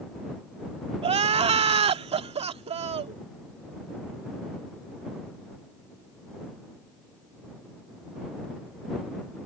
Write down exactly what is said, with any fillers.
Oh!